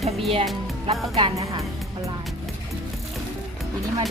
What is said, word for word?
ทะเบียนรับประกันนะคะออนไลน์ทีนี้มา